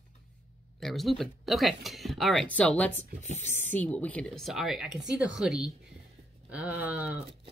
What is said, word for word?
There was Lupin. Okay. All right. So let's see what we can do. So, all right. I can see the hoodie. Uh,